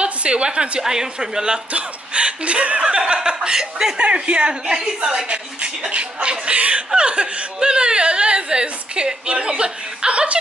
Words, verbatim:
To say, why can't you iron from your laptop? Then I realized. Yeah, you sound like an idiot. Then I realized that it's okay. I'm actually